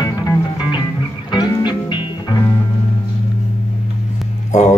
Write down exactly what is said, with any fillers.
(no speech)